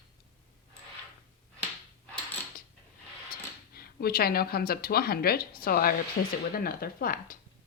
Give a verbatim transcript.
which I know comes up to one hundred, so I replace it with another flat.